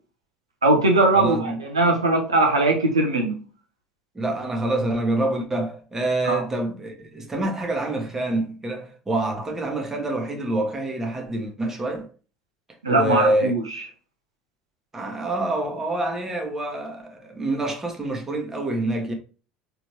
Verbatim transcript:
او تجربه خلاص. يعني، لان انا اتفرجت على حلقات كتير منه. لا انا خلاص انا اجربه ده. آه اه. طب استمعت حاجه لعامر خان كده، واعتقد عامر خان ده الوحيد الواقعي لحد ما شويه. لا، و ما اعرفوش. اه هو يعني إيه، هو من الاشخاص المشهورين قوي هناك.